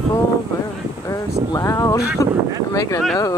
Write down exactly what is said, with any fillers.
full, they're, they're loud. They're making a noise.